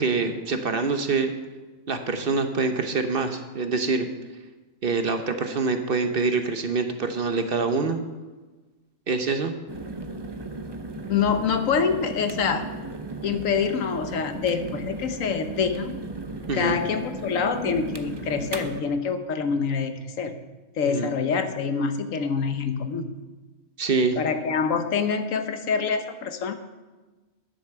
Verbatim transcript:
que separándose las personas pueden crecer más, es decir, eh, la otra persona puede impedir el crecimiento personal de cada uno. ¿Es eso? No, no puede impedir, o sea, impedir, no, o sea, después de que se dejan, uh-huh. cada quien por su lado tiene que crecer, tiene que buscar la manera de crecer, de desarrollarse, uh-huh. y más si tienen una hija en común. Sí. Para que ambos tengan que ofrecerle a esa persona